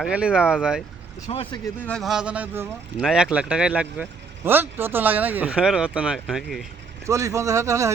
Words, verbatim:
গেলে যাওয়া যায়। সমস্যা কি, তুই ভাই ভাড়া জানা দেবো না? এক লাখ টাকাই লাগবে। তোর তো লাগে নাকি? তোর তো নাকি চল্লিশ পঞ্চাশ হাজার টাকা